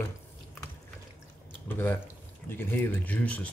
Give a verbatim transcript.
Look at that. You can hear the juices